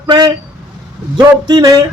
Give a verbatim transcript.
में द्रौपदी ने